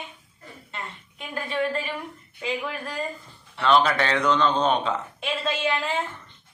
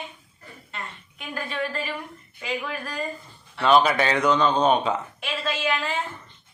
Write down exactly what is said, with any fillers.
Kinder Joy തരും. വേഗം എഴുത്. നോക്കട്ടെ, എഴുതുമോ നമുക്ക് നോക്കാം. ഏത് കൈയാണ്?